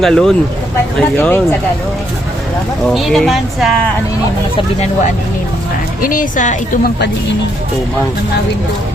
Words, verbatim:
Galon. Ayun. Sa galon. Okay. Ini naman sa ano ini mga sa binanwaan ini mga ini sa itumang pa din ini. Tumang. Mga window.